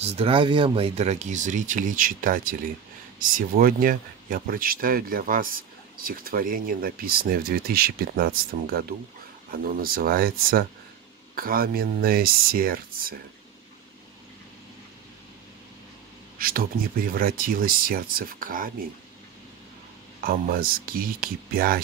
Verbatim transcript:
Здравия, мои дорогие зрители и читатели! Сегодня я прочитаю для вас стихотворение, написанное в две тысячи пятнадцатом году. Оно называется «Каменное сердце». Чтоб не превратилось сердце в камень, а мозги кипящие,